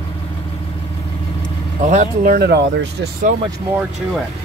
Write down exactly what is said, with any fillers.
I'll have to learn it all. There's just so much more to it.